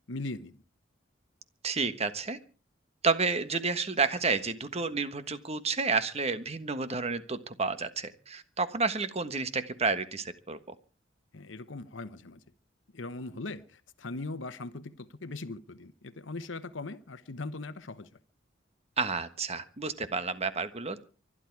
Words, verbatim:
মিলিয়ে নিন। ঠিক আছে। তবে যদি আসলে দেখা যায় যে দুটো নির্ভরযোগ্য উৎসে আসলে ভিন্ন ধরনের তথ্য পাওয়া যাচ্ছে, তখন আসলে কোন জিনিসটাকে প্রায়োরিটি সেট করব? হ্যাঁ, এরকম হয় মাঝে, মাঝে। এরকম হলে স্থানীয় বা সাম্প্রতিক তথ্যকে বেশি গুরুত্ব দিন। এতে অনিশ্চয়তা কমে আর সিদ্ধান্ত নেওয়াটা সহজ হয়। আচ্ছা, বুঝতে পারলাম ব্যাপারগুলো।